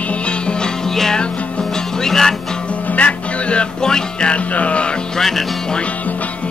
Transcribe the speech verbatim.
Yes, we got back to the point that uh, Brennan point.